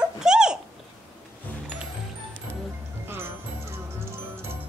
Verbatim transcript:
Okay.